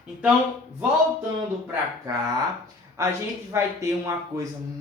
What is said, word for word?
Então, voltando para cá, a gente vai ter uma coisa